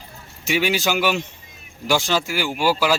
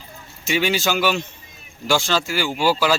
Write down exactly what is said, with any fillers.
ত্রিবেণী সঙ্গম দর্শনার্থীদের উপভোগ করার